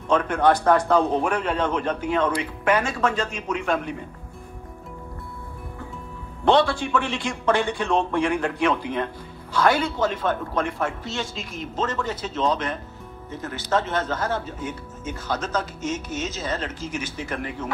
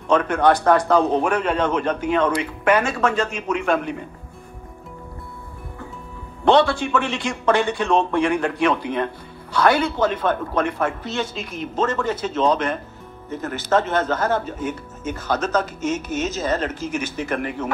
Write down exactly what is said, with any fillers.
और फिर आहिस्ता आहिस्ता वो ओवर हो जाती हैं और वो एक पैनिक बन जाती है पूरी फैमिली में। बहुत अच्छी पढ़ी लिखी पढ़े लिखे लोग यानी लड़कियां होती हैं, हाईली क्वालिफाइड क्वालिफाइड पीएचडी की, बड़े बड़े अच्छे जॉब हैं, लेकिन रिश्ता जो है ज़ाहिर आप एक एक हद तक एक एज है लड़की के रिश्ते करने की उम्र